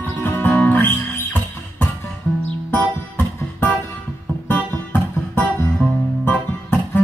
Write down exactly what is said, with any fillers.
(no speech)